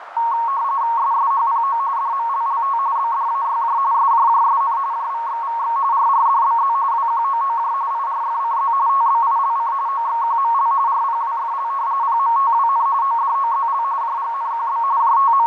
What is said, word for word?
(no speech)